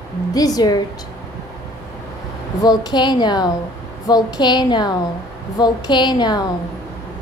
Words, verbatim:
desert, volcano, volcano, volcano.